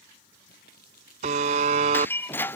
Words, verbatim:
(no speech)